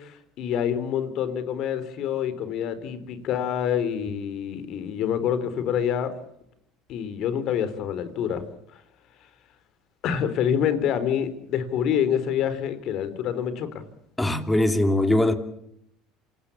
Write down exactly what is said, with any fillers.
y hay un montón de comercio y comida típica y, y yo me acuerdo que fui para allá y yo nunca había estado a la altura. Felizmente a mí descubrí en ese viaje que la altura no me choca. Ah, buenísimo. Yo cuando